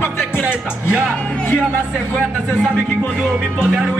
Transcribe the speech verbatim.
Você que é essa? Já, que ama secreta, cê sabe que quando eu me empodero